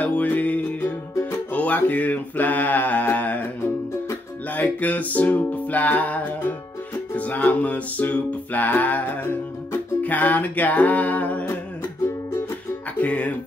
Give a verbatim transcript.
will. Oh, I can fly like a superfly, 'cause I'm a superfly kind of guy. I can